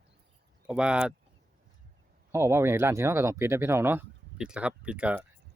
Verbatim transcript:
เพราะว่าเขาออกมาอย่างร้านที่น้องก็ต้องปิดนะพี่น้องเนาะปิดแล้วครับปิดก็